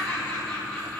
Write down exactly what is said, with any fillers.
(no speech)